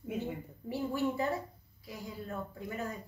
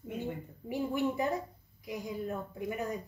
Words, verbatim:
Midwinter. Midwinter, que es en los primeros del